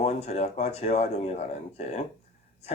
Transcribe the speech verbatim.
자원 절약과 재활용에 관한 계획